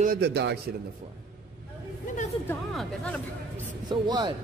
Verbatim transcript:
Let the dog sit on the floor. That's a dog. It's not a person. So what?